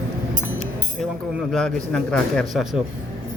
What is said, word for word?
Ewan ko kung naglalagay ng cracker sa soup.